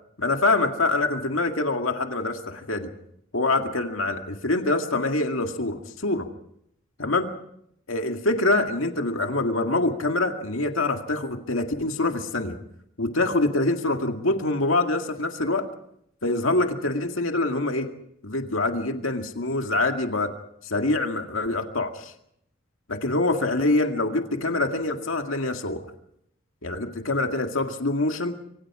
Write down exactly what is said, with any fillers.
انا فاهمك فاهم، انا كان في دماغي كده والله لحد ما درست الحكايه دي. هو قعد يتكلم معانا الفريم ده يا اسطى ما هي الا صوره صوره. تمام. آه، الفكره ان انت بيبقى هما بيبرمجوا الكاميرا ان هي تعرف تاخد ثلاثين صوره في الثانيه، وتاخد ال ثلاثين صوره تربطهم ببعض يا اسطى في نفس الوقت، فيظهر لك ال ثلاثين ثانيه دول ان هما ايه، فيديو عادي جدا سموز عادي بقى سريع ما ما بيقطعش. لكن هو فعليا لو جبت كاميرا تانيه تصور هتلاقي ان هي صور. يعني لو جبت كاميرا تانيه تصور سلو موشن